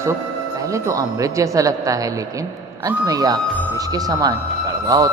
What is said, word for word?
तो पहले तो अमृत जैसा लगता है, लेकिन अंत में यह विष के समान कड़वा होता है।